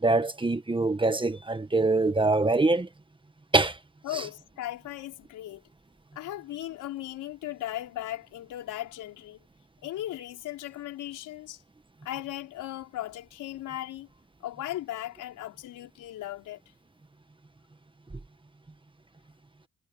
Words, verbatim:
that keep you guessing until the very end. Oh, sci-fi is great. I have been a meaning to dive back into that genre. Any recent recommendations? I read a Project Hail Mary a while back and absolutely loved it.